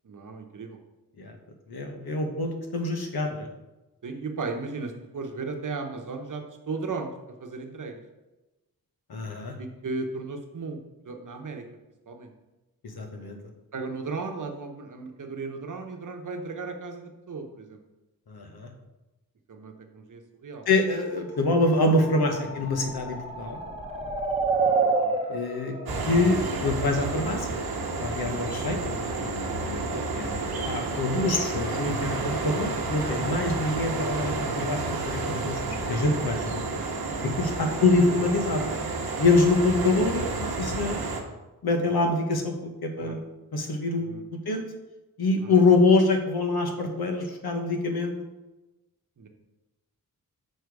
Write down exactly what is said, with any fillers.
Não, incrível. Yeah, portanto, é, é o ponto que estamos a chegar, não é? Sim, e pá, imagina, se tu fores ver, até a Amazon já testou drones para fazer entregas Aham, e que tornou-se comum, na na América, principalmente. exatamente. Pegam no drone, levam a mer- a mercadoria no drone e o drone vai entregar à casa da pessoa, por exemplo. Aham. Isso é uma tecnologia surreal. É, eh, por exemplo, há uma, há uma farmácia aqui numa cidade em Portugal Uhum. eh, que, quando vais à farmácia, para enviar uma receita, há duas pessoas no computador, não tem mais ninguém para falar que vai fazer aquilo que a gente faz. Aquilo está tudo informatizado. E eles vão no valor, sim senhor, metem lá a medicação que é para, para servir o Uhum. utente e os Aham. robôs é que vão lá às prateleiras buscar o medicamento.